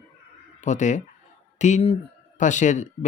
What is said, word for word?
পথে তিন পাশের